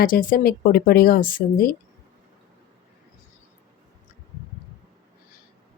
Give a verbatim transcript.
ఇలా చేస్తే మీకు పొడి పొడిగా వస్తుంది.